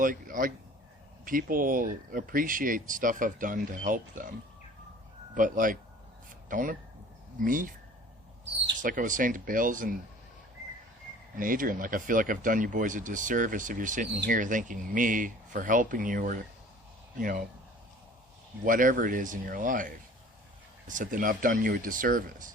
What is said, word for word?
Like, I, people appreciate stuff I've done to help them, but like, don't me. It's like I was saying to Bales and and Adrian. Like, I feel like I've done you boys a disservice if you're sitting here thanking me for helping you, or you know, whatever it is in your life. I said then I've done you a disservice.